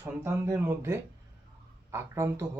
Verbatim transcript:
সন্তানদের মধ্যে আক্রান্ত